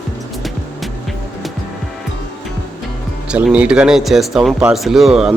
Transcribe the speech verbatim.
చాలా నీట్గానే చేస్తాము పార్సిల్.